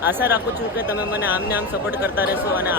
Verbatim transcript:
આશા રાખું છું કે તમે મને આમને આમ સપોર્ટ કરતા રહેશો અને